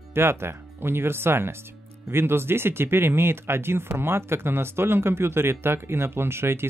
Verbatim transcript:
Пятое. Универсальность. Windows десять теперь имеет один формат как на настольном компьютере, так и на планшете и